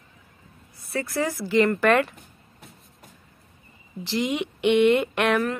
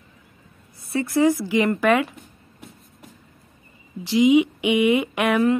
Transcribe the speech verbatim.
Six is gamepad. G A M